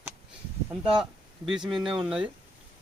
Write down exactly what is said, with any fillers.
అంతా బీస్ మీదనే ఉన్నది.